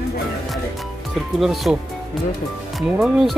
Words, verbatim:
Circular saw. Murah nih.